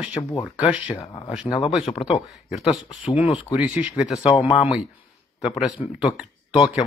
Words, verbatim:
Kas čia buvo, ar kas čia, aš nelabai supratau. Ir tas sūnus, kuris iškvietė savo mamai, ta prasme, tok, tokią